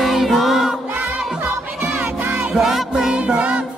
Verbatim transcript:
รักไม่รัก